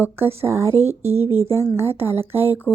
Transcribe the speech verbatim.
ఒక్కసారి ఈ విధంగా తలకాయ